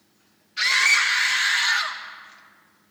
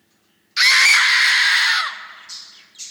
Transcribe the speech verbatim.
(no speech)